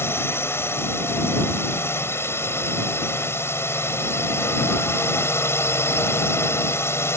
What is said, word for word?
(no speech)